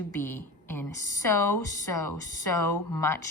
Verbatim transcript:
be in so, so, so much